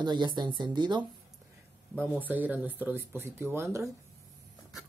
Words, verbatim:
Bueno, ya está encendido. Vamos a ir a nuestro dispositivo Android.